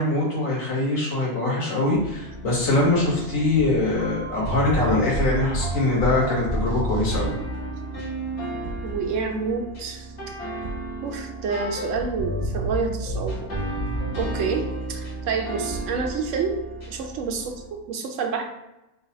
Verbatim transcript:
هيموت وهيخيش وهيبقى وحش قوي. بس لما شفتيه آه، ابهرك على الاخر، يعني حسيت ان ده كانت تجربة كويسة قوي. وقع موت. اوف، ده سؤال في غاية الصعوبة. اوكي، طيب بص، انا في فيلم شفته بالصدفة بالصدفة البحتة.